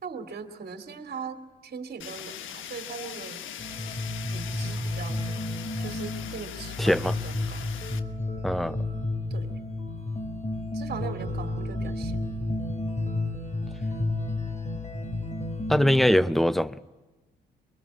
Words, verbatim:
但我觉得可能是因为它天气比较冷吧，所以它那个卤汁比较，就是那个甜吗？比较高。嗯，对，脂肪量比较高，我觉得比较香。那那边应该也有很多这种